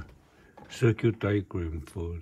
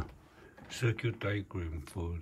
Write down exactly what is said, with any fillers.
circuit diagram for